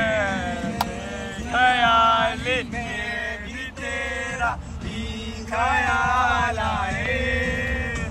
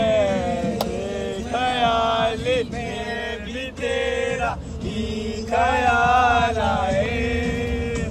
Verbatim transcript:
ख्याली में भी तेरा ही ख्याल आए।